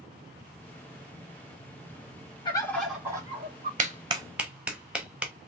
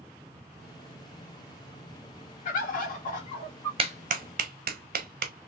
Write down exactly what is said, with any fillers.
(no speech)